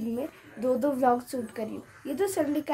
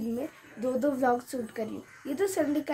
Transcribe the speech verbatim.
में दो दो व्लॉग शूट करी हूँ। ये तो संडे का